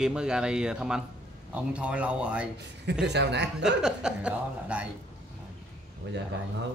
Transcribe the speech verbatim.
Kim mới ra đây thăm anh. Ông thôi lâu rồi. Sao nè. Đó là đây. Bây giờ còn